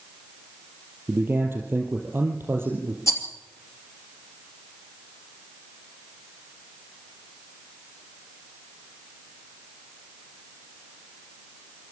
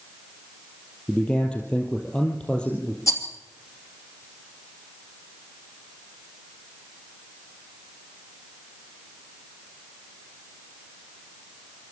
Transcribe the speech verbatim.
He began to think with unpleasant